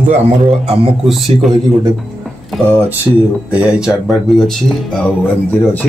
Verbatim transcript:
आमर आमको सी कहीकि गोटे अच्छी एआई चैटबॉट भी अच्छी आमती अच्छी